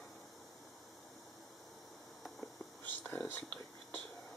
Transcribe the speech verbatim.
Status light.